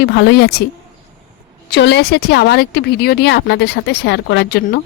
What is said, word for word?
ভালোই আছি। চলে এসেছি আবার একটি ভিডিও নিয়ে আপনাদের সাথে শেয়ার করার জন্য।